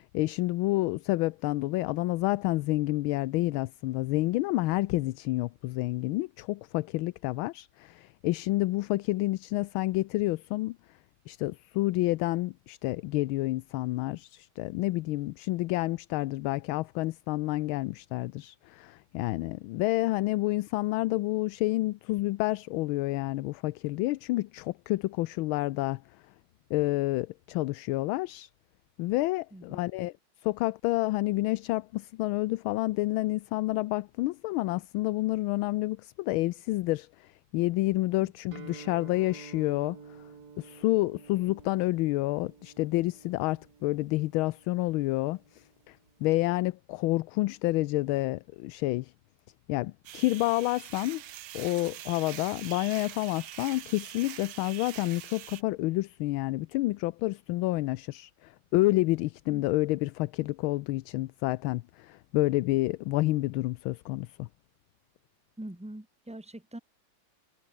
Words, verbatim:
E şimdi bu sebepten dolayı Adana zaten zengin bir yer değil aslında. Zengin ama herkes için yok bu zenginlik. Çok fakirlik de var. E şimdi bu fakirliğin içine sen getiriyorsun. İşte Suriye'den işte geliyor insanlar. İşte ne bileyim şimdi gelmişlerdir, belki Afganistan'dan gelmişlerdir. Yani ve hani bu insanlar da bu şeyin tuz biber oluyor yani bu fakirliğe. Çünkü çok kötü koşullarda e, çalışıyorlar ve hani sokakta hani güneş çarpmasından öldü falan denilen insanlara baktığınız zaman aslında bunların önemli bir kısmı da evsizdir. yedi yirmi dört çünkü dışarıda yaşıyor. Su susuzluktan ölüyor. İşte derisi de artık böyle dehidrasyon oluyor ve yani korkunç derecede şey, ya kir bağlarsan o havada banyo yapamazsan kesinlikle sen zaten mikrop kapar ölürsün yani. Bütün mikroplar üstünde oynaşır. Öyle bir iklimde öyle bir fakirlik olduğu için zaten böyle bir vahim bir durum söz konusu. Hı hı. Gerçekten.